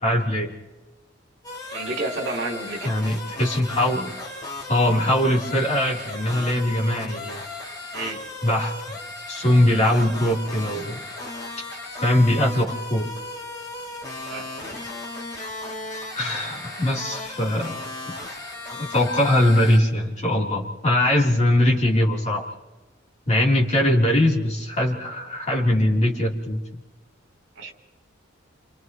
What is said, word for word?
عادي ليه؟ أمريكا أسابها معانا قبل كده. يعني اسمه محول اه محول الفرقة كأنها نادي جماعي مم. بحت. السوم بيلعبوا الكورة كده و- فاهم بيقاتلوا على الكورة بس ف أتوقعها لباريس يعني إن شاء الله. أنا عايز إنريكي يجيبها صراحة مع إني كاره باريس بس حاسس- حابب إن إنريكي ياخد.